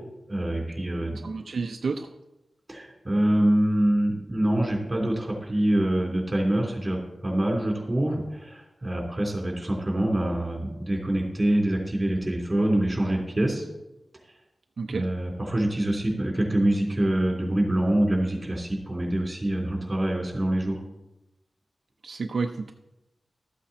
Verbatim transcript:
Heu et puis, heu Tu en utilises d'autres? Hem, non, j'ai pas d'autres applis, heu, de timer, c'est déjà pas mal, je trouve. Heu, après, ça va être tout simplement, bah, déconnecter, désactiver les téléphones ou les changer de pièce. OK. Heu, parfois, j'utilise aussi pe quelques musiques, heu, de bruit blanc ou de la musique classique pour m'aider aussi, heu, dans le travail, ouais, selon les jours. C'est quoi qui t